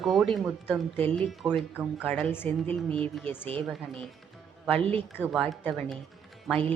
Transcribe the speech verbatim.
கோடி முத்தம் தெள்ளிக் கொழிக்கும் கடல் செந்தில் மேவிய சேவகனே, வள்ளிக்கு வாய்த்தவனே, மயில்